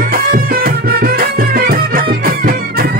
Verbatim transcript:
(no speech)